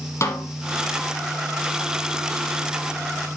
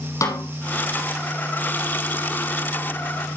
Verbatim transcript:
(no speech)